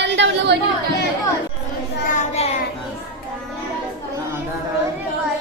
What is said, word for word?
എന്താ